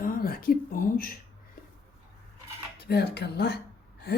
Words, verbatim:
Là qui penche. تبارك الله.